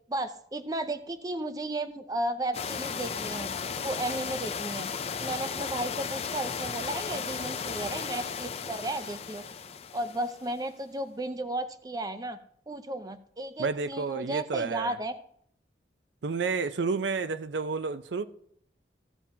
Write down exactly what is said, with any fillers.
बस इतना देख के कि मुझे ये वेब सीरीज देखनी है, वो एनीमे देखनी है। मैंने अपने भाई से पूछा, उसने बोला ये डीमन स्लेयर है, नेटफ्लिक्स पर है, देख लो। और बस मैंने तो जो बिंज वॉच किया है ना, पूछो मत, एक भाई एक सीन देखो मुझे ये तो ऐसे है। याद है। तुमने शुरू में जैसे जब वो लोग शुरू